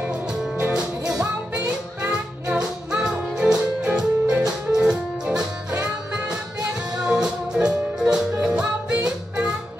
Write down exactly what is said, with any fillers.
It won't be back.